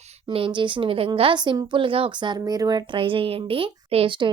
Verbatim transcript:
నేను చేసిన విధంగా సింపుల్గా ఒకసారి మీరు కూడా ట్రై చేయండి. టేస్ట్